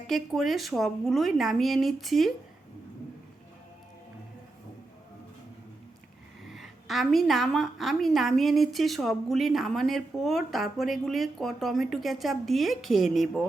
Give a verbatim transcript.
এক এক করে সবগুলোই নামিয়ে নিচ্ছি। আমি নামা আমি নামিয়ে নিচ্ছি সবগুলি। নামানোর পর তারপর এগুলি টমেটো কেচাপ দিয়ে খেয়ে নেব।